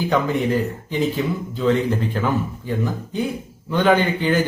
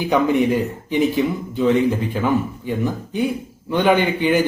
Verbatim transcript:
ഈ കമ്പനിയിൽ എനിക്കും ജോലി ലഭിക്കണം എന്ന് ഈ മുതലാളിയുടെ കീഴെ